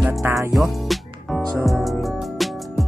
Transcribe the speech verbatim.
na tayo. So